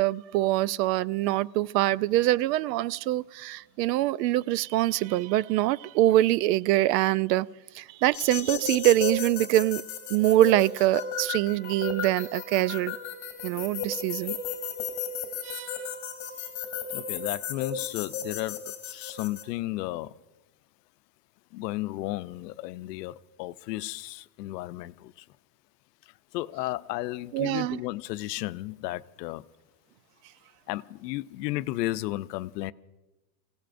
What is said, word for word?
a boss or not too far, because everyone wants to, you know, look responsible but not overly eager. And uh, that simple seat arrangement become more like a strange game than a casual, you know, decision. Okay, that means uh, there are something uh, going wrong in the your office environment also. So uh, I'll give you the Yeah. one suggestion that uh, um, you you need to raise one complaint